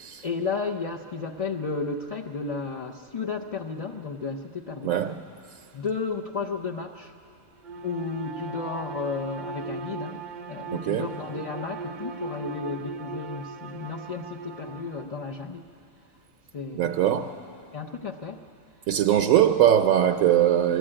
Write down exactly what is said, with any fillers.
Et là, il y a ce qu'ils appellent le, le trek de la Ciudad Perdida, donc de la cité perdue. Ouais. Deux ou trois jours de marche où tu dors euh, avec un guide, hein, okay. Tu dors dans des hamacs et tout pour aller découvrir une, une ancienne cité perdue dans la jungle. D'accord. Il y a un truc à faire. Et c'est dangereux ou pas? Enfin, que...